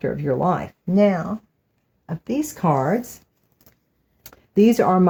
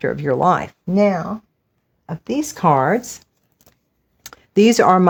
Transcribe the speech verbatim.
of your life. Now, of these cards, these are